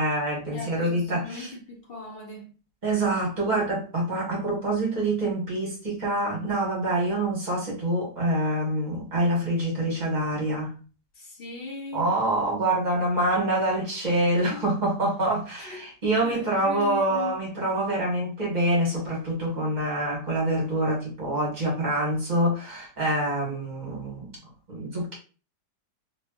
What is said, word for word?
è il Eh, pensiero perché di te. sono molto più comode. Esatto, guarda, a, pa- a proposito di tempistica, no, vabbè, io non so se tu ehm, hai la friggitrice ad aria. Sì. Oh, guarda, una manna dal cielo. Io mi trovo, Bellina. mi trovo veramente bene, soprattutto con, eh, con la verdura, tipo oggi a pranzo, ehm, zucchine